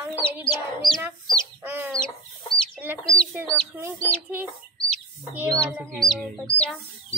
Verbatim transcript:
मेरी बहन ने ना लकड़ी से जख्मी की थी। ये वाला है मेरा बच्चा।